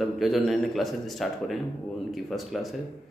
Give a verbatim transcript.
जो जो नए नए क्लासेस स्टार्ट हो रहे हैं वो उनकी फ़र्स्ट क्लास है।